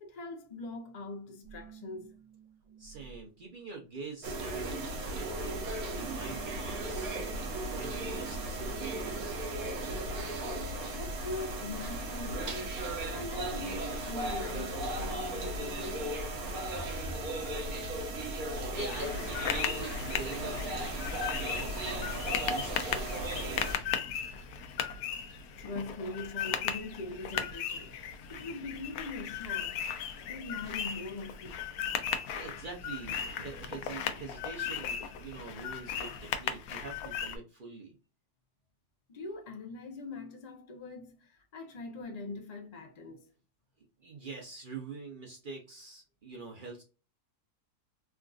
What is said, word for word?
It helps block out distractions. Same. Keeping your gaze steady improves mindfulness and reduces distractions. That's why mindfulness exercises help improve focus and creativity. Trust when you try three tables every day. If you believe in your shot, you'll imagine more of it. Exactly. He- hesi- hesitation, you know, ruins good technique. You have to commit fully. Do you analyze your matches afterwards? I try to identify patterns. Yes, reviewing mistakes, you know, helps